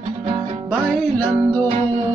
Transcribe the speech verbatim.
bailando.